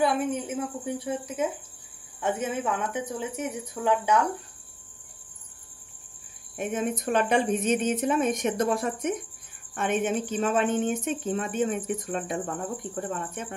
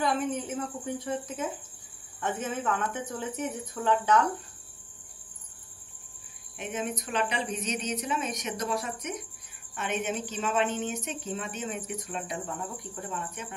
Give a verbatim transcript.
আমি Nilima cooking show থেকে আজকে আমি বানাতে চলেছি এই যে ছোলার ডাল। এই যে আমি ছোলার ডাল ভিজিয়ে দিয়েছিলাম, এই সেদ্ধ বসাচ্ছি। আর এই যে আমি কিমা বানিয়ে নিয়ে এসেছি, কিমা দিয়ে আমি আজকে ছোলার ডাল বানাবো। কি করে বানাচ্ছি আপনারা